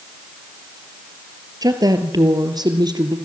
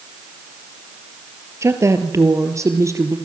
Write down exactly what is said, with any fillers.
Shut that door, said Mister